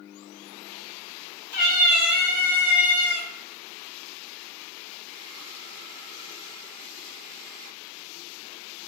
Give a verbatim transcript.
(no speech)